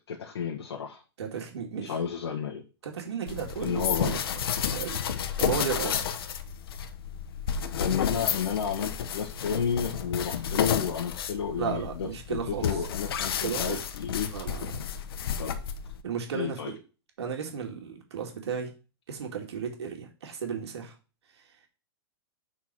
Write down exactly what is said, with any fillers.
كتخمين بصراحة، كتخمين مش عاوز اسال مايو كتخمين اكيد هتقول ان هو غلط. هو اللي ان انا ان انا عملت كلاس تاني ورحت له وعملت له لا لا مش كده خالص. انا كنت كده عايز ايه؟ المشكله هنا في ايه؟ انا اسم الكلاس بتاعي اسمه calculate area، احسب المساحه.